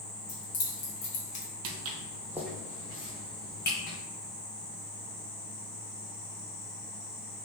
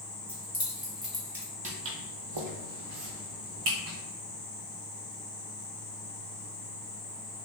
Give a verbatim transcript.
(no speech)